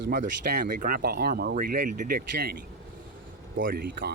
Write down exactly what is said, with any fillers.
His mother Stanley, Grandpa Armour, related to Dick Cheney. Boy, did he con.